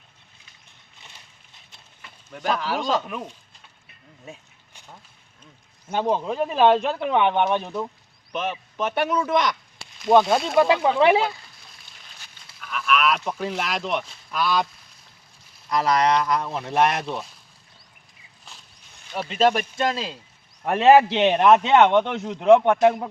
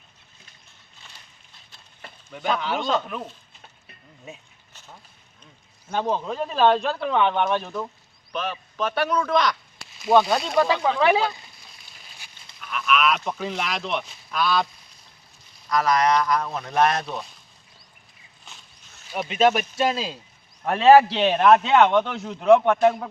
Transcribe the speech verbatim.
બે હારું સપનું લે હા ના બોકરો જતી લાવ જો કે વારવા જોતો પતંગ લૂટવા બોકરાજી પતંગ પકવાય લે આ આ પકડીને લાયા તો આ આ લાયા આ ઓને લાયા તો અભિતા બચ્ચા ને અલ્યા ઘેરા થે આવો તો સુધરો પતંગ